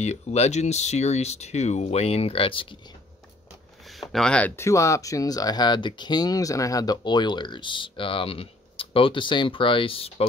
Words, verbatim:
the Legends Series two Wayne Gretzky. Now, I had two options. I had the Kings and I had the Oilers. Um, both the same price, both